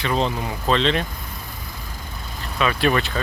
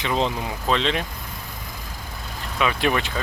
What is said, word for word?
червоному кольорі. Автівочка